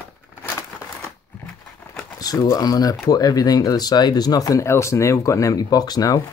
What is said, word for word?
So I'm going to put everything to the side. There's nothing else in there. We've got an empty box now.